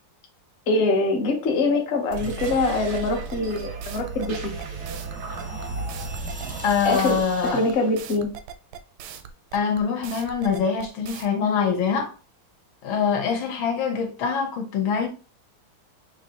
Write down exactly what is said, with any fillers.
إيه جبتي ايه ميك اب قبل كده؟ لما روحتي لما روحتي البوتيك، اخر اخر آه ميك اب جبتيه؟ انا بروح دايما مزايا اشتري الحاجات اللي انا عايزاها. آه اخر حاجة جبتها كنت جايب